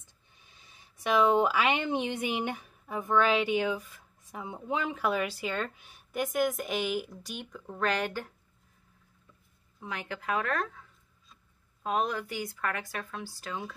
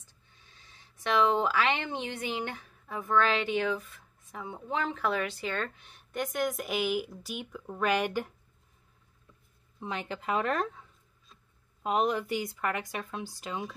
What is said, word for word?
So I am using a variety of some warm colors here. This is a deep red mica powder. All of these products are from Stone